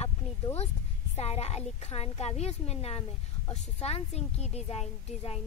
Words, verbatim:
अपनी दोस्त सारा अली खान का भी उसमें नाम है। और सुशांत सिंह की डिजाइन डिजाइन